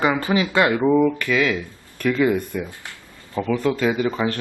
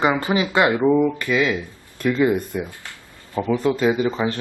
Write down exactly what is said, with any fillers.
약간 푸니까 이렇게 길게 됐어요. 어, 벌써부터 애들이 관심